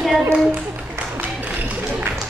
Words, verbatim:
together.